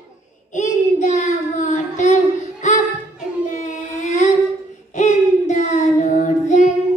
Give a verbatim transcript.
in the water, up in the air, in the roads and